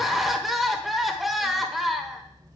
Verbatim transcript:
(no speech)